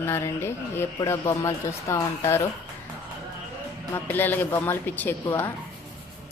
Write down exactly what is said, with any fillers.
ఉన్నారండి. ఎప్పుడో బొమ్మలు చూస్తూ ఉంటారు. మా పిల్లలకి బొమ్మలు పిచ్చి ఎక్కువ.